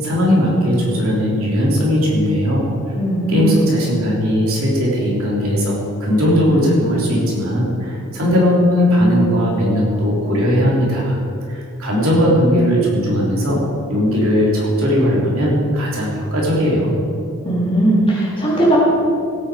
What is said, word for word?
상황에 맞게 조절하는 유연성이 중요해요. 게임 속 자신감이 실제 대인 관계에서 긍정적으로 작용할 수 있지만 상대방의 반응과 맥락도 고려해야 합니다. 감정과 경계를 존중하면서 용기를 적절히 활용하면 가장 효과적이에요. 음, 상대방